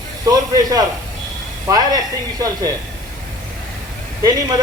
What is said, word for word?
toll pressure, fire extinguisher છે, તેની મદદ